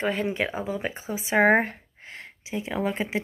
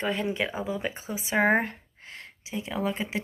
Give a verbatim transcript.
go ahead and get a little bit closer. Take a look at the